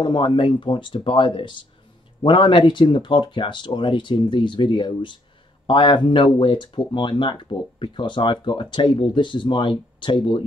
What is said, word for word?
one of my main points to buy this. When I'm editing the podcast or editing these videos, I have nowhere to put my MacBook because I've got a table. This is my table that